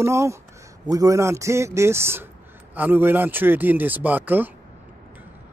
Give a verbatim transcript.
Now we're going to take this and we're going to throw it in this bottle.